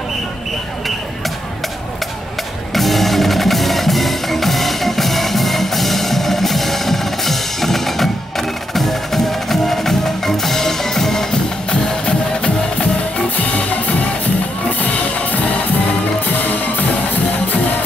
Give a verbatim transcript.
(no speech)